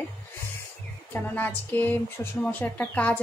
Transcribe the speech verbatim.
কেননা আজকে শ্বশুরমশাই একটা কাজ